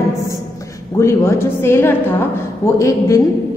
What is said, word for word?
Gulliver जो seller था वो एक दिन